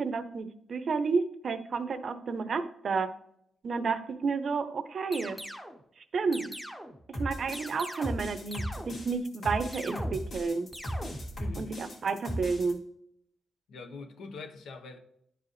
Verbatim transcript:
das nicht Bücher liest, fällt komplett aus dem Raster. Und dann dachte ich mir so, okay, stimmt. Ich mag eigentlich auch keine Männer, die sich nicht weiterentwickeln und sich auch weiterbilden. Ja gut, gut, du hättest ja, wenn